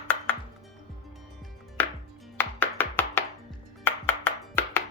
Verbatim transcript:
(no speech)